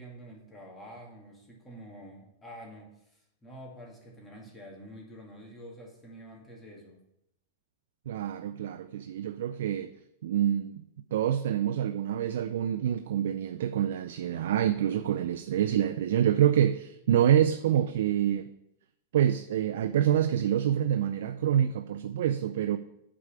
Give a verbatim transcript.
en el trabajo, no estoy como, ah, no, no, parece que tener ansiedad es muy duro, no sé si vos has tenido antes eso. Claro, claro que sí. Yo creo que mm, todos tenemos alguna vez algún inconveniente con la ansiedad, incluso con el estrés y la depresión. Yo creo que no es como que, pues, eh, hay personas que sí lo sufren de manera crónica, por supuesto, pero